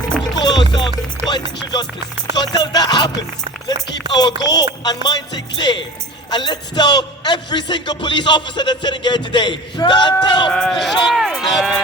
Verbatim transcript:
We call ourselves fighting for justice. So until that happens, let's keep our goal and mindset clear. And let's tell every single police officer that's sitting here today that until the shot